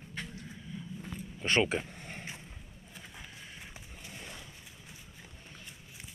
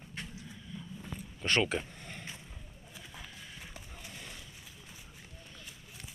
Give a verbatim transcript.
Кошелка.